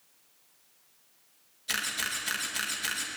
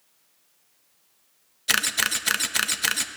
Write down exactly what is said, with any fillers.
(no speech)